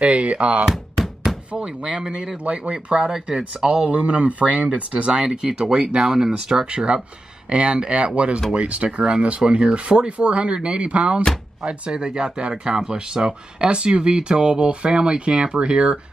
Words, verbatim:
a uh, fully laminated lightweight product. It's all aluminum framed. It's designed to keep the weight down and the structure up. And at, what is the weight sticker on this one here? four thousand four hundred eighty pounds. I'd say they got that accomplished. So S U V towable, family camper here.